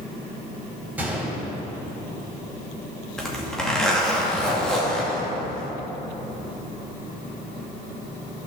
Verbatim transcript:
(no speech)